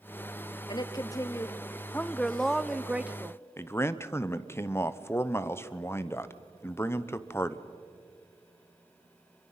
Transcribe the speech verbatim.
And it continued, hunger long and grateful. A grand tournament came off four miles from Wyandotte, and Brigham took part in it.